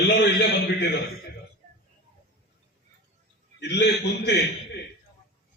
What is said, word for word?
ಎಲ್ಲರೂ ಇಲ್ಲೇ ಬಂದ್ಬಿಟ್ಟಿದ್ದಾರೆ. ಇಲ್ಲೇ ಕುಂತಿ